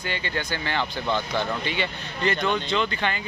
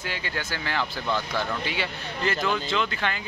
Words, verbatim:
से कि जैसे मैं आपसे बात कर रहा हूँ, ठीक है। ये जो जो दिखाएंगे